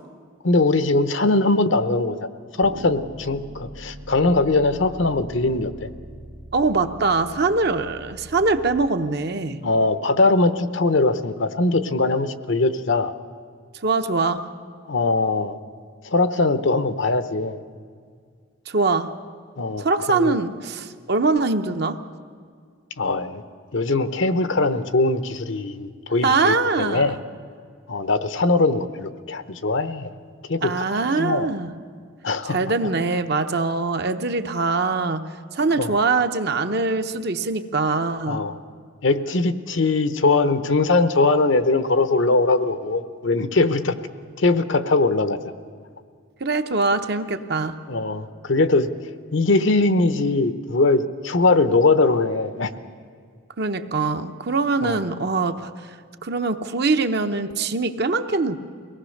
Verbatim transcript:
근데 우리 지금 산은 한 번도 안 간 거잖아. 설악산 중, 그 강릉 가기 전에 설악산 한번 들리는 게 어때? 어, 맞다. 산을, 산을 빼먹었네. 어, 바다로만 쭉 타고 내려왔으니까 산도 중간에 한 번씩 들려주자. 좋아, 좋아. 어, 설악산은 또 한번 봐야지. 좋아. 어, 그러면, 설악산은 얼마나 힘드나? 아, 요즘은 케이블카라는 좋은 기술이 도입이 돼 있기 때문에, 아, 어, 나도 산 오르는 거 별로 그렇게 안 좋아해. 케이블카 타죠. 아, 잘 됐네. 맞아. 애들이 다 산을 어, 좋아하진 않을 수도 있으니까. 어, 액티비티 좋아하는, 등산 좋아하는 애들은 걸어서 올라오라 그러고, 우리는 케이블 타, 케이블카 타고 올라가자. 그래, 좋아. 재밌겠다. 어, 그게 더, 이게 힐링이지. 누가 휴가를 노가다로 해. 그러니까. 그러면은, 어, 와, 바- 그러면 구 일이면은 짐이 꽤 많겠는,